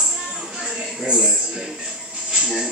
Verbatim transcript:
Very nice. Yeah.